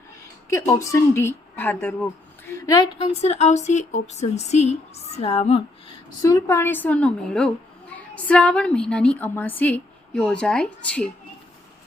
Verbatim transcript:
કે option D Bhadarvo? Right answer આવશે option C Shravan. શૂલપાણેશ્વરનો મેળો શ્રાવણ મહિનાની અમાસે યોજાય છે.